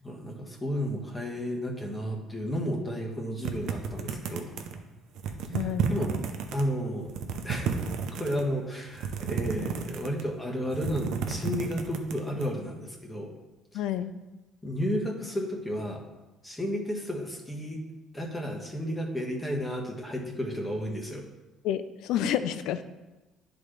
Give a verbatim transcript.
だからなんかそういうのも変えなきゃなっていうのも大学の授業であったんですけど、でもあのこれあの、えー割とあるあるなん心理学部あるあるなんですけど、はい。入学するときは心理テストが好きだから心理学やりたいなって言って入ってくる人が多いんですよ。え、そうなんですか。